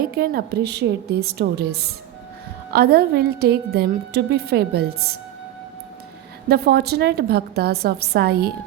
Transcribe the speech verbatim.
I can appreciate these stories. Others will take them to be fables. The fortunate bhaktas of Sai